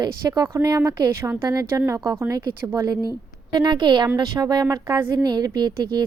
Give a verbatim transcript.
সে কখনোই আমাকে সন্তানের জন্য কখনোই কিছু বলেনি। কিছুদিন আগে আমরা সবাই আমার কাজিনের বিয়েতে গিয়ে